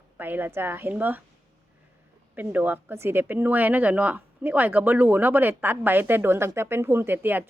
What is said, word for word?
ไปละจ้าเห็นบ่เป็นดอกก็สิได้เป็นหน่วยนะจ้ะเนาะนี่อ้อยก็บ่รู้เนาะบ่ได้ตัดใบแต่โดนตั้งแต่เป็นภูมิเตี้ยๆ